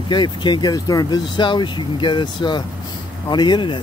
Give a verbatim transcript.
Okay, if you can't get us during business hours, you can get us uh, on the internet.